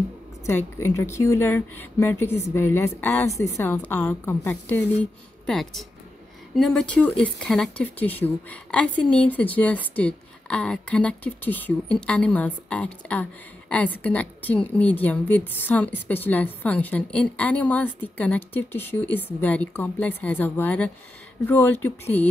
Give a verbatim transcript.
intracellular matrix is very less as the cells are compactly packed. Number two is connective tissue. As the name suggested, uh, connective tissue in animals acts uh, as a connecting medium with some specialized function. In animals, the connective tissue is very complex, has a vital role to play.